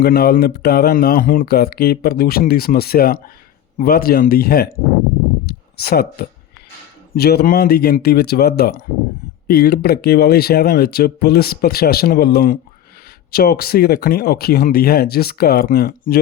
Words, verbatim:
ਨਾਲ ਨਿਪਟਾਰਾ ਨਾ ਹੋਣ ਕਰਕੇ ਪ੍ਰਦੂਸ਼ਣ ਦੀ ਸਮੱਸਿਆ ਵੱਧ ਜਾਂਦੀ ਹੈ। ਸੱਤ ਜੁਰਮਾਂ ਦੀ ਗਿਣਤੀ ਵਿੱਚ ਵਾਧਾ। ਭੀੜ ਭੜੱਕੇ ਵਾਲੇ ਸ਼ਹਿਰਾਂ ਵਿੱਚ ਪੁਲਿਸ ਪ੍ਰਸ਼ਾਸਨ ਵੱਲੋਂ ਚੌਕਸੀ ਰੱਖਣੀ ਔਖੀ ਹੁੰਦੀ ਹੈ, ਜਿਸ ਕਾਰਨ